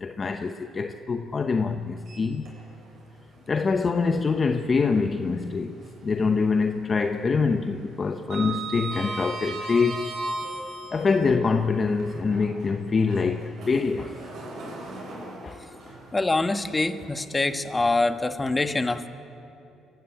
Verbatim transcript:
that matches the textbook or the marking scheme. That's why so many students fear making mistakes. They don't even ex- try experimenting because one mistake can drop their grades, affect their confidence, and make them feel like failures. Well, honestly, mistakes are the foundation of